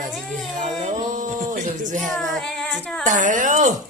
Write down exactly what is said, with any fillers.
Halo, Subscribe tayo.